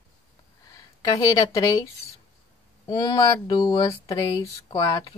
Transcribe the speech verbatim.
Carreira três. Uma, duas, três, quatro,